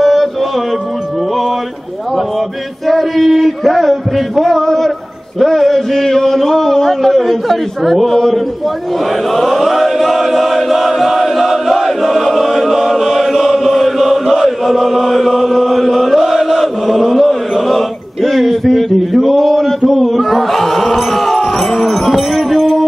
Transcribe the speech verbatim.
Doi bujori, la biserică în privor, legionul înfrișor. Lai, lai, lai, lai, lai, lai, lai, lai, lai, lai, lai, lai, lai, lai,